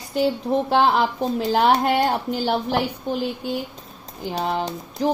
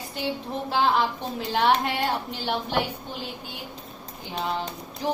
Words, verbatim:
step धोखा आपको मिला है अपने लव लाइफ को लेके, या जो